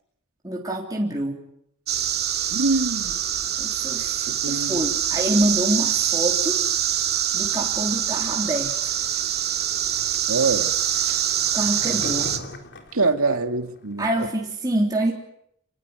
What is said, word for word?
O meu carro quebrou. Hum, o que foi? Aí ele mandou uma foto do capô do carro aberto. Olha. O carro quebrou. Que H é esse? Aí eu fiz, sim, então